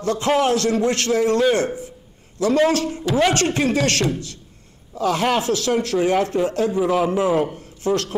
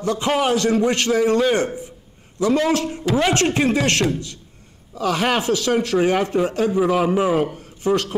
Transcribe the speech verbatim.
the cars in which they live. The most wretched conditions a half a century after Edward R. Murrow first